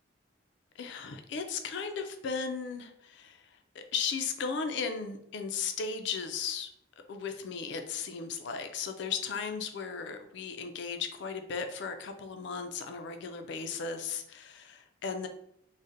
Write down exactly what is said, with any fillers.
It's kind of been she's gone in in stages with me, it seems like. So there's times where we engage quite a bit for a couple of months on a regular basis, and